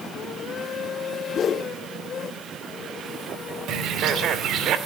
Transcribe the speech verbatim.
(no speech)